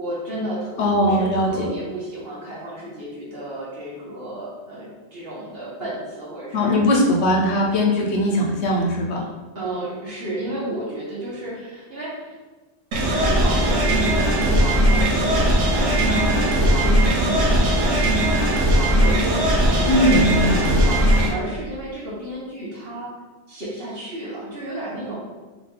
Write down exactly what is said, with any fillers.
我真的特不哦，是了解。特别不喜欢开放式结局的这个呃，这种的本子或者哦，你是不喜欢他编剧给你想象是吧？呃，是，因为我觉得就是因为而是因为这个编剧他写不下去了，就有点儿那种